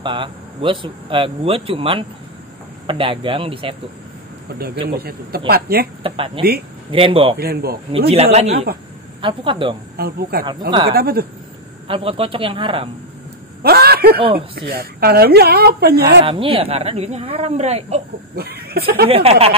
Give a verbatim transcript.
Apa? Gue uh, gue cuman pedagang di Setu. Pedagang Cukup. di Setu. Tepatnya? Ya, tepatnya di Grand Box. Grand Box. Ngejilat lagi. Apa? Alpukat dong. Alpukat. Alpukat. Alpukat apa tuh? Alpukat kocok yang haram. Oh siap. Haramnya apanya? Haramnya ya karena duitnya haram, Bray. Oh.